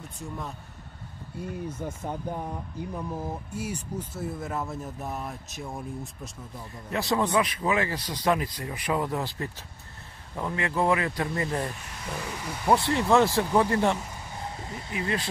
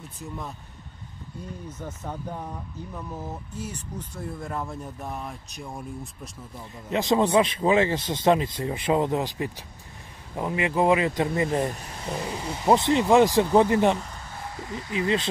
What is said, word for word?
I za sada imamo i iskustva i uveravanja da će oni uspešno da obave. Ja sam od vaših kolega sa stanice još ovo da vas pitam. On mi je govorio termine. U posljednjih dvadeset godina i više